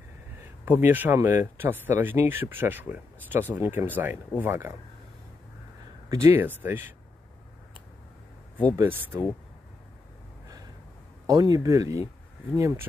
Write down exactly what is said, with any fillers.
Pomieszamy czas teraźniejszy, przeszły z czasownikiem sein. Uwaga. Gdzie jesteś? Wo bist du? Oni byli w Niemczech.